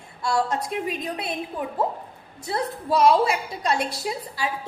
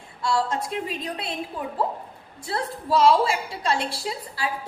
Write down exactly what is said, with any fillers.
আজকের ভিডিওটা এন্ড করব। জাস্ট ওয়াও একটা কালেকশনস। আর